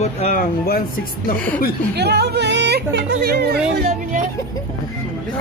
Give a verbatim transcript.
Ang one sixth ng ulam. Grabe! Ito yung ulam niya.